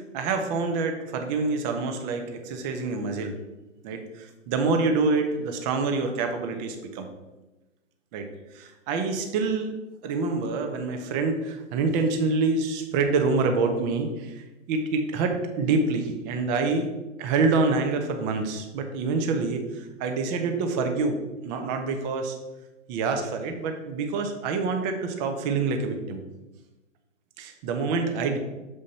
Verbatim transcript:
I have found that forgiving is almost like exercising a muscle, right? The more you do it, the stronger your capabilities become, right? I still remember when my friend unintentionally spread a rumor about me. It, it hurt deeply, and I held on anger for months. But eventually, I decided to forgive, not, not because he asked for it, but because I wanted to stop feeling like a victim. The moment I